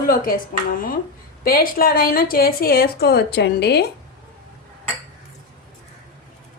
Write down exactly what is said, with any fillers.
లోకి వేసుకున్నాము. పేస్ట్ లాగైనా చేసి వేసుకోవచ్చండి.